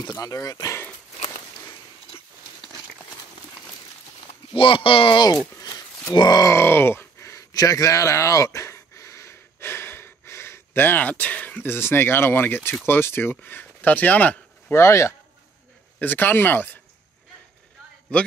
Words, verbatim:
Something under it. Whoa! Whoa! Check that out. That is a snake I don't want to get too close to. Tatiana, where are you? It's a cottonmouth.